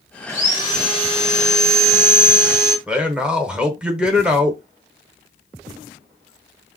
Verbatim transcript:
There, now, I'll help you get it out.